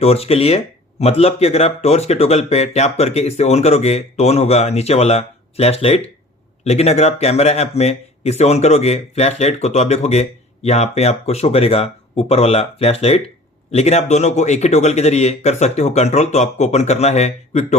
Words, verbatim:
Torch के लिए, मतलब कि अगर आप टॉर्च के टॉगल पे टैप करके इसे ऑन करोगे तो ऑन होगा नीचे वाला फ्लैश लाइट। लेकिन अगर आप कैमरा ऐप में इसे ऑन करोगे फ्लैश लाइट को तो आप देखोगे यहाँ पे आपको शो करेगा ऊपर वाला फ्लैश लाइट। लेकिन आप दोनों को एक ही टॉगल के जरिए कर सकते हो कंट्रोल। तो आपको ओपन करना है क्विक